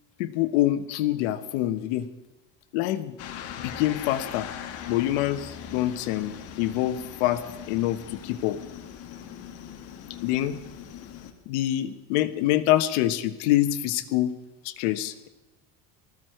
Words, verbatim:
people home through their phones again. Life became faster, but humans don't um, evolve fast enough to keep up. Then the men- mental stress replaced physical stress.